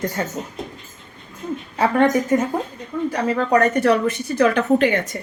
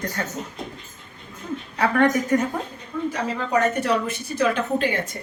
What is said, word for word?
থাকবো। আপনারা দেখতে থাকুন। দেখুন আমি এবার কড়াইতে জল বসিয়েছি, জলটা ফুটে গেছে।